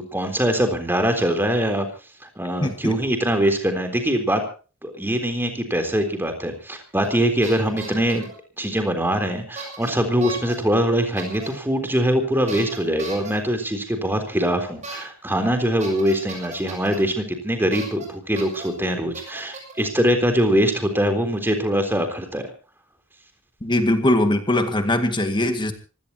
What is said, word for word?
कौन-सा ऐसा भंडारा चल रहा है अ अ, क्यों ही इतना वेस्ट करना है? देखिए बात ये नहीं है कि पैसे की बात है, बात ये है कि अगर हम इतने चीज़ें बनवा रहे हैं और सब लोग उसमें से थोड़ा-थोड़ा ही खाएँगे तो फूड जो है वो पूरा वेस्ट हो जाएगा और मैं तो इस चीज़ के बहुत खिलाफ हूँ। खाना जो है वो वेस्ट नहीं होना चाहिए, हमारे देश में कितने गरीब भूखे लोग सोते हैं रोज़। इस तरह का जो वेस्ट होता है वो मुझे थोड़ा-सा अखरता है। जी बिल्कुल, वो बिल्कुल अखरना भी चाहिए। जिस